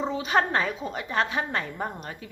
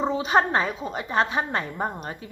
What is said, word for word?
ครูท่านไหนของอาจารย์ท่านไหนบ้างที่